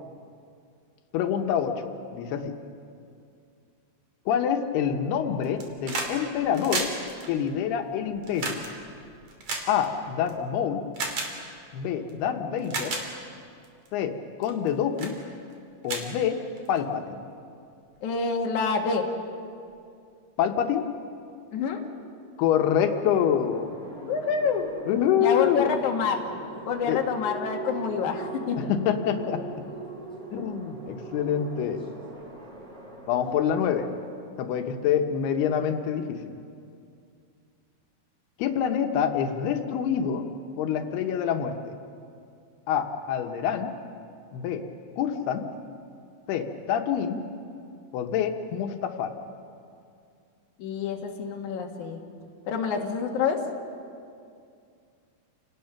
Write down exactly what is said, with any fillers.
Pregunta ocho. Dice así. ¿Cuál es el nombre del emperador que lidera el imperio? A. Darth Maul. B. Darth Vader. C. Conde Dooku. O D. Palpatine. Eh, la D. ¿Palpatine? Uh-huh. Correcto. Uh-huh. Ya volví a retomar. Volví a retomar cómo iba. Excelente. Vamos por la nueve. O sea, puede que esté medianamente difícil. ¿Qué planeta es destruido por la estrella de la muerte? A. Alderaan. B. Coruscant. C. Tatooine. O D. Mustafar. Y esa sí no me la sé. ¿Pero me la dices otra vez?